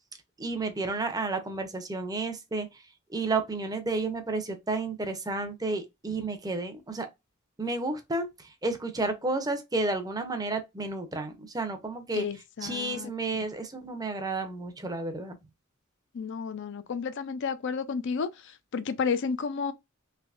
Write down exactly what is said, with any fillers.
y metieron a, a la conversación este y las opiniones de ellos me pareció tan interesante y me quedé, o sea, me gusta escuchar cosas que de alguna manera me nutran, o sea, no como que Exacto. chismes, eso no me agrada mucho, la verdad. No, no, no, completamente de acuerdo contigo, porque parecen como